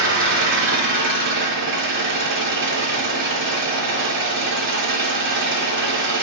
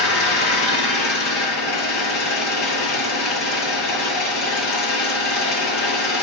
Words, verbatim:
(no speech)